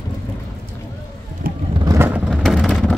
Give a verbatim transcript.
(no speech)